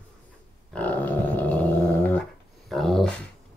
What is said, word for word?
Uh, uh.